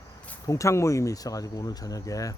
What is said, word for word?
동창 모임이 있어가지고 오늘 저녁에